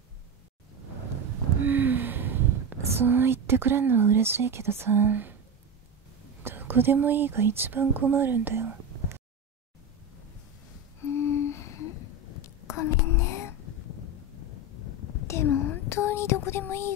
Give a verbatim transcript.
うん、そう言ってくれんのは嬉しいけどさ、どこでもいいが一番困るんだよ。うーん、ごめんね。でも本当にどこでもいい